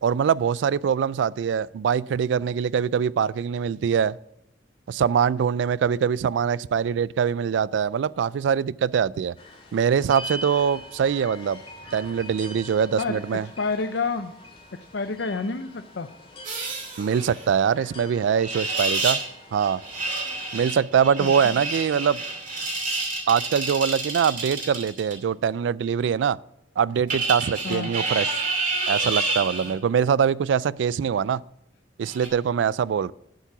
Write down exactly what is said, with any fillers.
और मतलब बहुत सारी प्रॉब्लम्स आती है, बाइक खड़ी करने के लिए कभी कभी पार्किंग नहीं मिलती है, सामान ढूंढने में कभी कभी सामान एक्सपायरी डेट का भी मिल जाता है, मतलब काफ़ी सारी दिक्कतें आती है। मेरे हिसाब से तो सही है, मतलब टेन मिनट डिलीवरी जो है दस मिनट में। एक्सपायरी का एक्सपायरी का यहाँ नहीं मिल सकता? मिल सकता है यार, इसमें भी है इशू एक्सपायरी का। हाँ मिल सकता है, बट वो है ना कि मतलब आजकल जो मतलब कि ना अपडेट कर लेते हैं, जो टेन मिनट डिलीवरी है ना अपडेटेड टास्क रखती है न्यू फ्रेश, ऐसा लगता है मतलब मेरे को। मेरे साथ अभी कुछ ऐसा केस नहीं हुआ ना, इसलिए तेरे को मैं ऐसा बोल